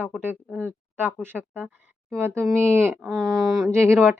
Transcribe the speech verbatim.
कुठे अ, टाकू शकता किंवा तुम्ही अ, जे हिरवा